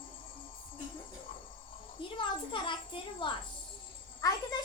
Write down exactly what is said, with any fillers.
yirmi altı karakteri var. Arkadaşlar